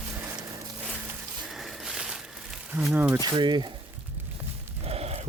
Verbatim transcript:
Oh no, the tree.